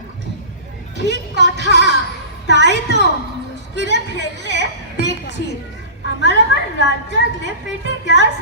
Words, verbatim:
ঠিক কথা, তাই তো মুশকিলে ফেললে দেখছি। আমার আবার রাত জাগলে পেটে গ্যাস